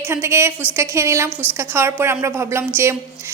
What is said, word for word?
এখান থেকে ফুচকা খেয়ে নিলাম। ফুচকা খাওয়ার পর আমরা ভাবলাম যে